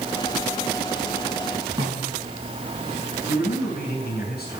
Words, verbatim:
You remember reading in your history